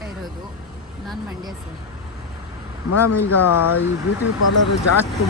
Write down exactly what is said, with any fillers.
ಇರೋದು ನಾನು Mandya sir. Madam ಈಗ ಈ ಬ್ಯೂಟಿ ಪಾರ್ಲರ್ ಜಾಸ್ತಿ